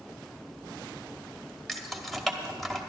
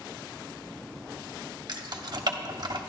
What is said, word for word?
(no speech)